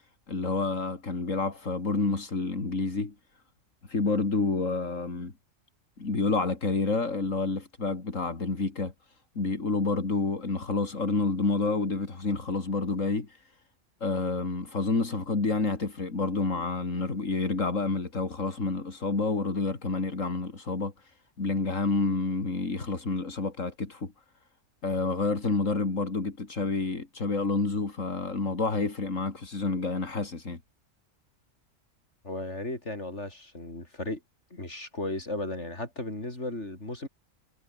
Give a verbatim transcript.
اللي هو كان بيلعب في بورنموث الانجليزي. في برضو آم، بيقولوا على كاريرا اللي هو الليفت باك بتاع بنفيكا. بيقولوا برضو ان خلاص ارنولد مضى وديفيد حسين خلاص برضو جاي. أم، فأظن الصفقات دي يعني هتفرق برضو مع إن رج- يرجع بقى ميليتاو خلاص من الإصابة، وروديجر كمان يرجع من الإصابة، بلينجهام يخلص من الإصابة بتاعت كتفه. أه، غيرت المدرب برضو، جبت تشابي تشابي ألونزو، فالموضوع هيفرق معاك في السيزون الجاي أنا حاسس يعني. هو يا ريت يعني والله، عشان الفريق مش كويس ابدا يعني، حتى بالنسبه للموسم